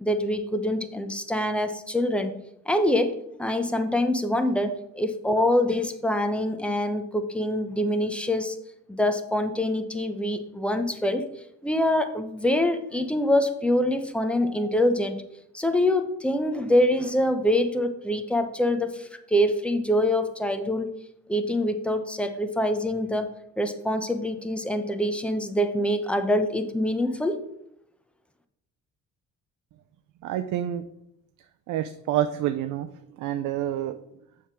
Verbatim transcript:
that we couldn't understand as children. And yet, I sometimes wonder if all this planning and cooking diminishes the spontaneity we once felt, we are where eating was purely fun and indulgent. So, do you think there is a way to recapture the f- carefree joy of childhood eating without sacrificing the responsibilities and traditions that make adult it meaningful? I think it's possible, you know, and uh,